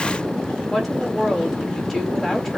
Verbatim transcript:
What in the world would you do without her?